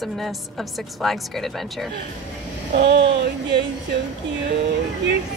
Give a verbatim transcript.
awesomeness of Six Flags Great Adventure. Oh, you're so cute. You're